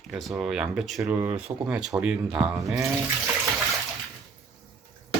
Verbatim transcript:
그래서 양배추를 소금에 절인 다음에